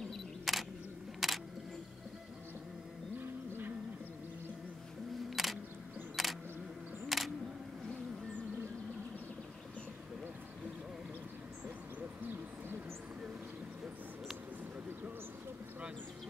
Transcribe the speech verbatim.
Right.